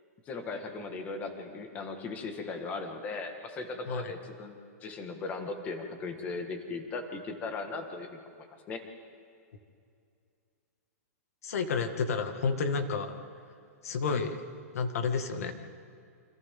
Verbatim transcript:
ゼロからひゃくまでいろいろあって、あの、厳しい世界ではあるので、まあそういったところはい。で自分自身のブランドっていうのを確立できていった、いけたらなというふうに思いますね。歳からやってたら、本当になんか、すごい、なん、あれですよね。